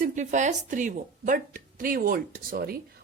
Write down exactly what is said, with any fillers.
simplify as three volt, but three volt, sorry.